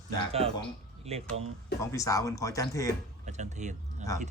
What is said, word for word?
นะของเลขของของพี่สาวเป็นของอาจารย์เทนอาจารย์เทน